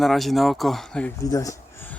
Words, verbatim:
Na razie na oko, tak jak widać,